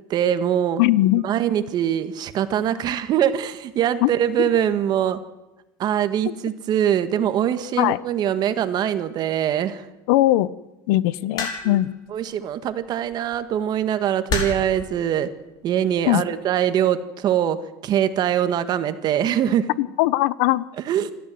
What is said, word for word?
てもう毎日仕方なくやってる部分もありつつ、でも美味しいはい。ものには目がないので、おー、いいですね。うん。美味しいもの食べたいなと思いながら、とりあえず家にある材料と携帯を眺めて